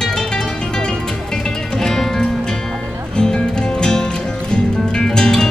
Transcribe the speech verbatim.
(no speech)